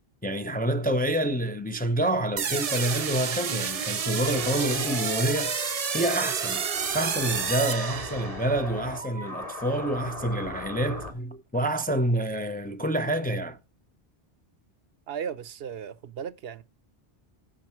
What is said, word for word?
يعني حملات توعية اللي بيشجعوا على الخلفة لأقل وهكذا. يعني كان في الفترة كمان رئيس الجمهورية هي أحسن، أحسن للدولة وأحسن للبلد وأحسن للأطفال وأحسن للعائلات وأحسن آه، لكل حاجة يعني. ايوه بس آه، خد بالك يعني